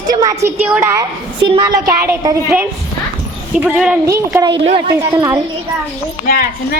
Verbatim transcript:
మా చిట్టి కూడా సినిమాలోకి యాడ్ అవుతుంది ఫ్రెండ్స్. ఇప్పుడు చూడండి ఇక్కడ ఇల్లు కట్టిస్తున్నారు.